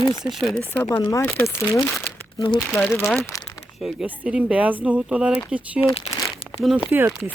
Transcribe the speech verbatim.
ise şöyle Saban markasının nohutları var. Şöyle göstereyim. Beyaz nohut olarak geçiyor. Bunun fiyatı